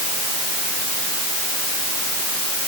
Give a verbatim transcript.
(no speech)